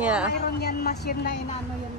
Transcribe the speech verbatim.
Yeah. Mayroon yan machine na inaano yan.